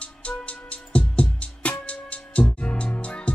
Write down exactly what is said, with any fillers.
(no speech)